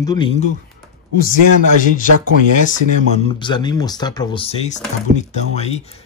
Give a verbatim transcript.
Lindo, lindo. O Zen a gente já conhece, né, mano? Não precisa nem mostrar pra vocês. Tá bonitão aí.